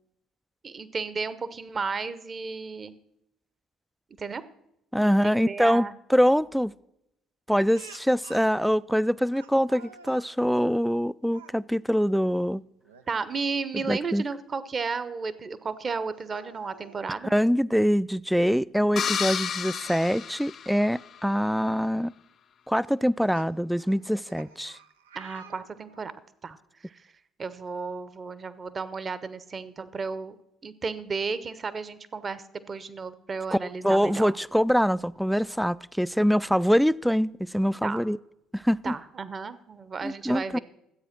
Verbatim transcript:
entender um pouquinho mais e entendeu? Aham, Entender então a pronto, pode assistir a, a coisa, depois me conta o que que tu achou o, o capítulo do, tá, me do me Black lembra de Mirror. novo qual que é o epi qual que é o episódio, não, a temporada? Hang the D J é o episódio dezessete, é a quarta temporada, dois mil e dezessete. Ah, quarta temporada, tá. Eu vou vou já vou dar uma olhada nesse aí então pra eu entender, quem sabe a gente converse depois de novo pra eu Com- analisar Vou, vou melhor. te cobrar, nós vamos conversar, porque esse é meu favorito, hein? Esse é meu Tá, favorito. tá, aham, a gente Então vai tá. ver.